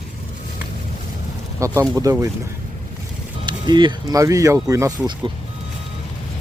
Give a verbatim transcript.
А там буде видно. І на віялку, і на сушку.